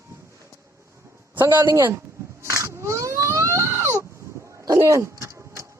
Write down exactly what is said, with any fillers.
Saan galing yan? Ano yan?